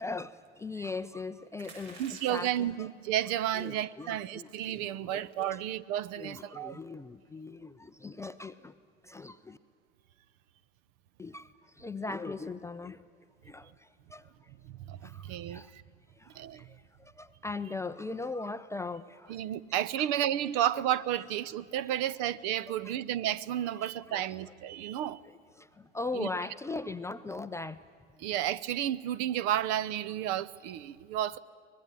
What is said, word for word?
Uh, yes, yes, uh, uh, His exactly. slogan, Jai Jawan, Jai Kisan, is still remembered proudly across the nation. The- Exactly, Sultana. Okay. And uh, you know what? Uh, He- Actually, Megha, when you talk about politics, Uttar Pradesh has uh, produced the maximum numbers of prime minister. You know, oh, in actually, I did not know that. yeah, actually, including Jawaharlal Nehru, he also he he also